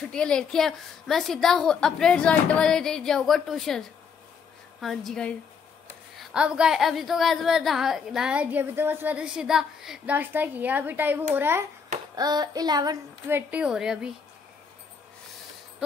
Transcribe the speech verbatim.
छुट्टियाँ ले रखी है, मैं सीधा अपने रिजल्ट वाले दिन जाऊँगा ट्यूशन। हाँ जी गाइस, अब गाय अभी तो गाइस मैं नहाया जी, अभी तो बस मैंने सीधा नाश्ता किया। अभी टाइम हो रहा है इलेवन ट्वेंटी हो रहा है अभी।